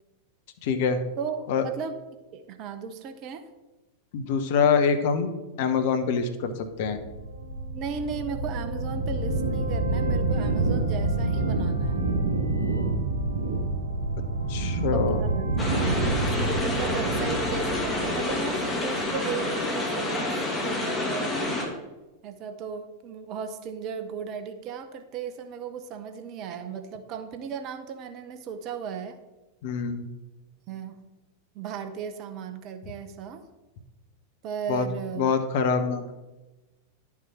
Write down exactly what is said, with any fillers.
ठीक है। तो और मतलब, हाँ दूसरा क्या है? दूसरा एक हम amazon पे लिस्ट कर सकते हैं। नहीं नहीं, मेरे को अमेजोन पे लिस्ट नहीं करना है, मेरे को अमेजोन जैसा ही बनाना है। अच्छा। अपना वेबसाइट, मतलब वेबसाइट जैसा बनाना है, मतलब मैं सीधे उसको बोल के नहीं बनाऊंगी ना कि ऐसा तो बहुत स्टिंजर गोड आईडी क्या करते हैं, ये सब मेरे को कुछ समझ नहीं आया। मतलब कंपनी का नाम तो मैंने ने सोचा हुआ है, हम्म। हाँ, भारतीय सामान करके ऐसा, बहुत पर बहुत खराब नाम है।